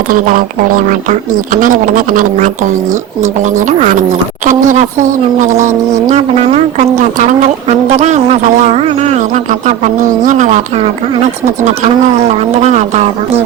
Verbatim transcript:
எனக்கு அளவுக்கு விட மாட்டோம். நீங்கள் கண்ணாடி போட்டு கண்ணாடி மாற்றுவீங்க. இன்னைக்குள்ள நேரம் ஆரம்பிடும். கன்னி ராசி நம்மளதில் நீங்கள் என்ன பண்ணாலும் கொஞ்சம் தடங்கள் வந்துதான் எல்லாம் சரியாகும். ஆனால் எல்லாம் கரெக்டாக பண்ணுவீங்க, எல்லாம் கரெக்டாக இருக்கும். ஆனால் சின்ன சின்ன தடங்கள்ல வந்து தான் கரெக்டாக இருக்கும்.